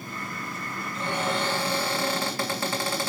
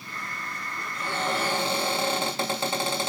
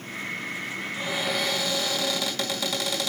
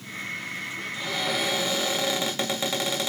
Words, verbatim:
(no speech)